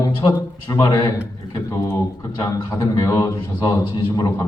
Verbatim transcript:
첫 주말에 이렇게 또 극장 가득 메워주셔서 진심으로 감사합니다.